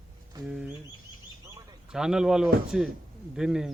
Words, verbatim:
ఈ ఛానల్ వాళ్ళు వచ్చి దీన్ని